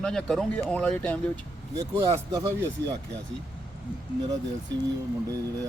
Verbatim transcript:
ਜਾਂ ਕਰੋਗੇ ਆਉਣ ਵਾਲੇ ਟਾਈਮ ਦੇ ਵਿੱਚ? ਦੇਖੋ ਇਸ ਦਫਾ ਵੀ ਅਸੀਂ ਆਖਿਆ ਸੀ, ਮੇਰਾ ਦਿਲ ਸੀ ਵੀ ਉਹ ਮੁੰਡੇ ਜਿਹੜੇ